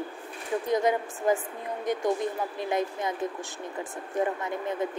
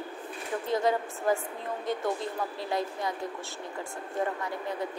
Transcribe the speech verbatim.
क्योंकि अगर हम स्वस्थ नहीं होंगे तो भी हम अपनी लाइफ में आगे कुछ नहीं कर सकते। और हमारे में अगर